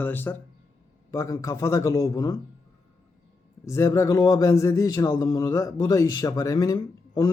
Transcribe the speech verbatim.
Arkadaşlar. Bakın kafada glow bunun. Zebra glow'a benzediği için aldım bunu da. Bu da iş yapar eminim. Onun